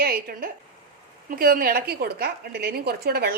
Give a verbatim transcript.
ആയിട്ടുണ്ട്. നമുക്കിതൊന്ന് ഇളക്കി കൊടുക്കാം. കണ്ടില്ലേ, ഇനിയും കുറച്ചുകൂടെ വെള്ളം